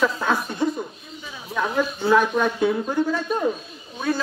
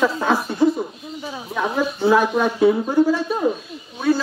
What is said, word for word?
আসছি বুঝছো আমি আগে দুনাই তোরা প্রেম করি বেড়াই তো